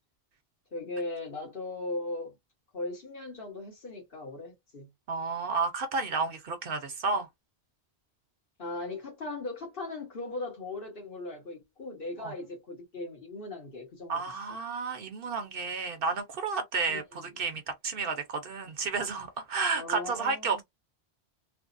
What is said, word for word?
되게 나도 거의 십 년 정도 했으니까 오래 했지. 어, 아, 카탄이 나온 게 그렇게나 됐어? 아, 아니 카타한도 카타는 그거보다 더 오래된 걸로 알고 있고 내가 어. 이제 보드게임을 입문한 게 그 정도 됐어. 아, 입문한 게 나는 코로나 때 응, 응. 보드게임이 딱 취미가 됐거든. 집에서 갇혀서 할 게 어,